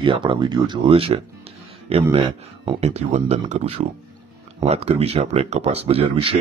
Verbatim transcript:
જે આપણા વિડીયો જોવે છે એમને હું અહીંથી વંદન કરું છું. વાત કરવી છે આપણે કપાસ બજાર વિશે.